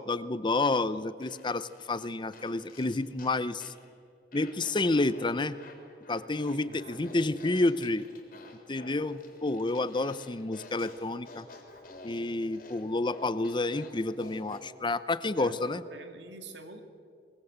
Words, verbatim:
Dog Bulldogs, aqueles caras que fazem aqueles, aqueles ritmos mais meio que sem letra, né? No caso, tem o Vintage, Vintage Culture, entendeu? Pô, eu adoro assim música eletrônica e pô, Lollapalooza é incrível também, eu acho. Pra, pra quem gosta, né? É isso, é